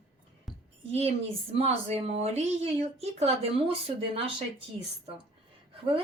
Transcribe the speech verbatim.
Ємність змазуємо олією і кладемо сюди наше тісто.